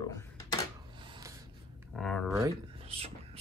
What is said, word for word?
All right.